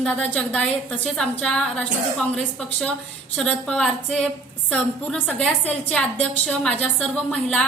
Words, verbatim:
दादा जगदाळे तसेच आमच्या राष्ट्रवादी काँग्रेस पक्ष शरद पवारचे संपूर्ण सगळ्या सेलचे अध्यक्ष, माझ्या सर्व महिला